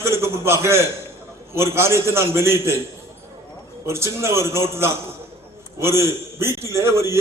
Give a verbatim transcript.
நாட்களுக்கு முன்பாக ஒரு காரியத்தை நான் வெளியிட்டேன். ஒரு சின்ன ஒரு நோட்டு தான். ஒரு வீட்டிலே ஒரு